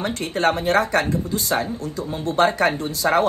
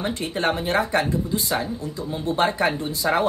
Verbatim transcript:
Menteri telah menyerahkan keputusan untuk membubarkan D U N Sarawak.